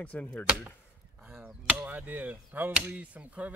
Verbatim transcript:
What's in here, dude? I have no idea. Probably some Corvette.